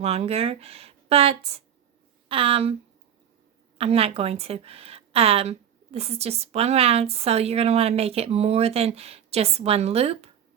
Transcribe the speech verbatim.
longer, but um, I'm not going to. Um, this is just one round, so you're going to want to make it more than just one loop.